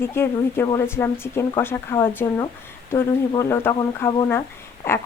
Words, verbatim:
দিকে রুহিকে বলেছিলাম চিকেন কষা খাওয়ার জন্য, তো রুহি বলল তখন খাবো না, এখন